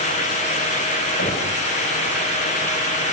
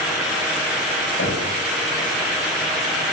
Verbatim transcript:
(no speech)